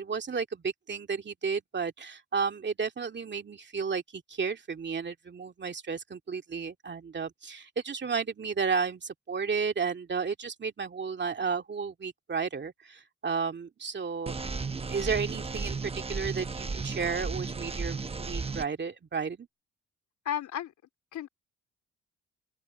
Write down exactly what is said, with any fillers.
It wasn't like a big thing that he did, but um, it definitely made me feel like he cared for me and it removed my stress completely. And uh, it just reminded me that I'm supported, and uh, it just made my whole ni- uh, whole week brighter. Um, so, is there anything in particular that you can share which made your week brighten? brighten? Um, I'm